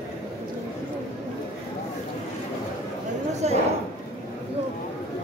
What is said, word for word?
안 샀어요.